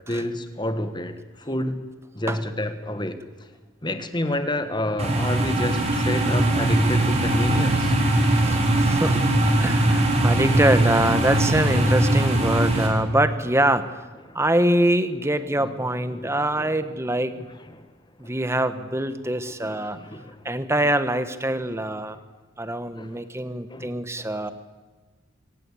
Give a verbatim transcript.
bills auto-paid, food just a tap away. Makes me wonder, uh, are we just straight up addicted to convenience? Addicted, uh, that's an interesting word. Uh, but yeah, I get your point. I like we have built this uh, entire lifestyle uh, around making things uh,